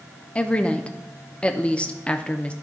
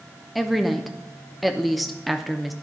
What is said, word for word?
Every night, at least after Miss